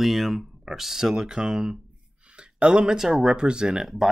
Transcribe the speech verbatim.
helium, or silicone. Elements are represented by